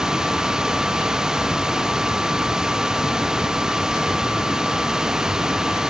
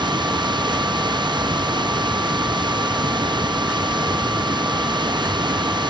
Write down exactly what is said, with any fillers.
(no speech)